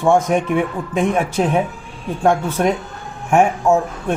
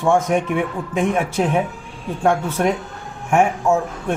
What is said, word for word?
विश्वास है कि वे उतने ही अच्छे हैं जितना दूसरे हैं और